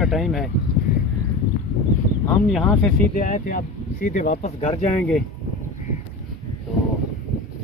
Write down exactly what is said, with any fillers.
Time है। हम यहाँ से सीधे आए थे, अब सीधे वापस घर जाएंगे। तो